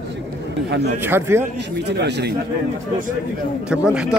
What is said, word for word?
شحال فيها؟ مئتين وعشرين. تما نحط